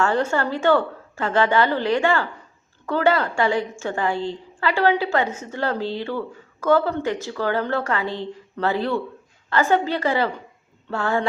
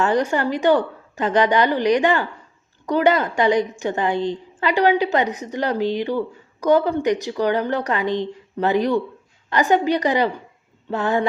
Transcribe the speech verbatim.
భాగస్వామితో తగాదాలు లేదా కూడా తలెత్తుతాయి. అటువంటి పరిస్థితుల్లో మీరు కోపం తెచ్చుకోవడంలో కానీ మరియు అసభ్యకర వాహన